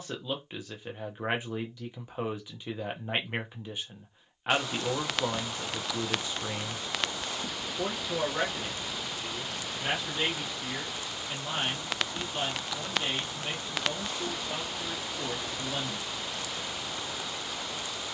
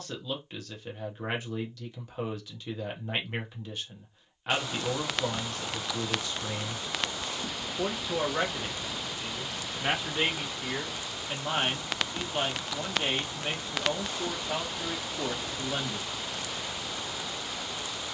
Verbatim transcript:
It looked as if it had gradually decomposed into that nightmare condition, out of the overflowings of the fluted stream. According to our reckoning, Caesar, Master Davy's here, and mine, he'd like one day to make her own short solitary course to London.